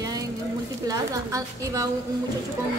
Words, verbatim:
En Multiplaza iba un, un muchacho con